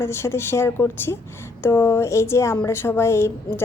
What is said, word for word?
আপনাদের সাথে শেয়ার করছি। তো এই যে আমরা সবাই